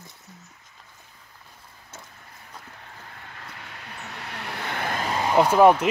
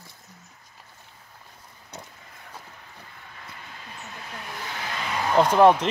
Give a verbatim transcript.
Oftewel drie